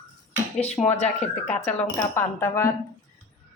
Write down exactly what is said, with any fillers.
বেশ মজা খেতে, কাঁচা লঙ্কা, পান্তা ভাত।